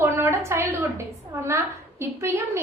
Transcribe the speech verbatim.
உன்னோட childhood days. ஆனா இப்பயும்